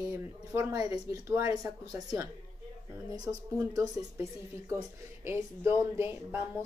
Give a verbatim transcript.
eh, forma de desvirtuar esa acusación. En esos puntos específicos es donde vamos